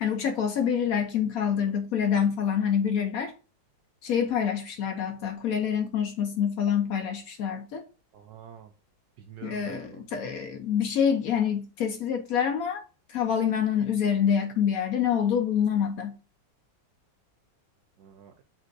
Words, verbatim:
Hani uçak olsa bilirler kim kaldırdı kuleden falan hani bilirler. Şeyi paylaşmışlardı hatta kulelerin konuşmasını falan paylaşmışlardı. Aa, bilmiyorum Ee, bunu. ta- e, bir şey yani tespit ettiler ama havalimanının üzerinde yakın bir yerde ne olduğu bulunamadı. Aa,